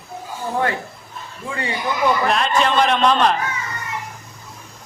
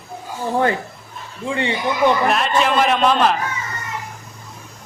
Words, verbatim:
હોય દુડી કોકો આ છે અમારા મામા.